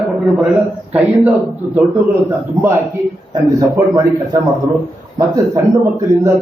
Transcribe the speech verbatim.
ಕೊಟ್ಟರು ಬರಲ್ಲ, ಕೈಯಿಂದ ದೊಡ್ಡಗಳು ತುಂಬಾ ಹಾಕಿ ನನಗೆ ಸಪೋರ್ಟ್ ಮಾಡಿ ಕೆಲಸ ಮಾಡಿದ್ರು. ಮತ್ತೆ ಸಣ್ಣ ಮಕ್ಕಳಿಂದ